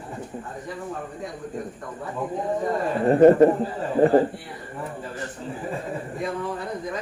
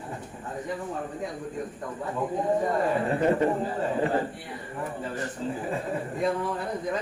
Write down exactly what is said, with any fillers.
Harusnya bang malam ini aku taubat. Iya mau karena